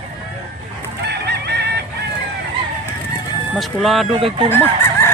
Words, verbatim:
Maskulado kay kurma.